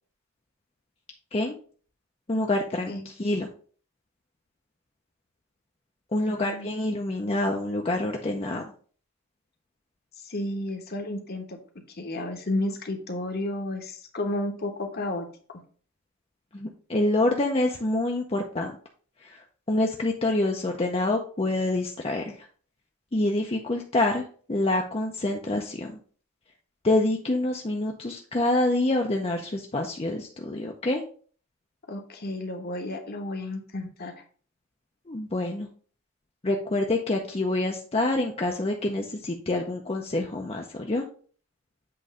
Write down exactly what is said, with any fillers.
¿ok? Un lugar tranquilo, un lugar bien iluminado, un lugar ordenado. Sí, eso lo intento porque a veces mi escritorio es como un poco caótico. El orden es muy importante. Un escritorio desordenado puede distraerla y dificultar la concentración. Dedique unos minutos cada día a ordenar su espacio de estudio, ¿ok? Ok, lo voy a, lo voy a intentar. Bueno, recuerde que aquí voy a estar en caso de que necesite algún consejo más, ¿o yo?